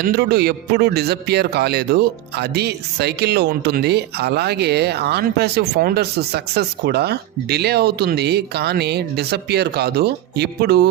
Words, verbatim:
చంద్రుడు ఎప్పుడు డిజపియర్ కాలేదు, అది సైకిల్లో ఉంటుంది. అలాగే ఆన్ ప్యాసివ్ ఫౌండర్స్ సక్సెస్ కూడా డిలే అవుతుంది కానీ డిసపియర్ కాదు. ఇప్పుడు